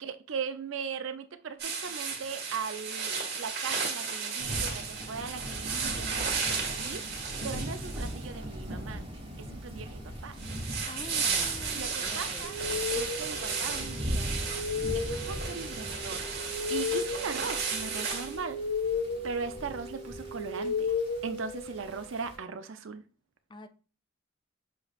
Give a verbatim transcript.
que que me remite perfectamente al la casa en la que viví, la temporada en la que viví, en la que crecí, pero no es un platillo de mi mamá, es un platillo de mi papá. Lo que pasa es que mi papá un día le puso a hacer un arroz y hizo un arroz, un arroz normal, pero a este arroz le puso colorante, entonces el arroz era arroz azul. Ah,